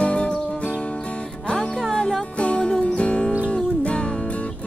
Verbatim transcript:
Akala ko nung una